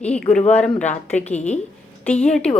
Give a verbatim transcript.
ఈ గురువారం రాత్రికి తియ్యటి